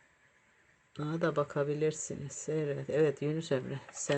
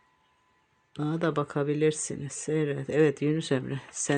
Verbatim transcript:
Bana da bakabilirsiniz. Evet, evet Yunus Emre sen